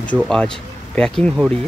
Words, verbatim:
जो आज पैकिंग हो रही है।